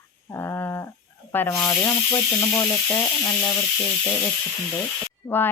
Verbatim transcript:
പരമാവധി നമുക്ക് പറ്റുന്ന പോലെയൊക്കെ നല്ല വൃത്തിയായിട്ട് വെച്ചിട്ടുണ്ട്.